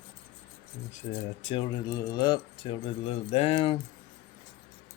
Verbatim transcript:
See, I tilted it a little up, tilted it a little down.